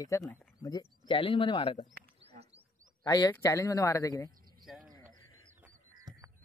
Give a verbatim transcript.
याच्यात नाही म्हणजे चॅलेंज मध्ये मारायचं. काही चॅलेंज मध्ये मारायचं की नाही?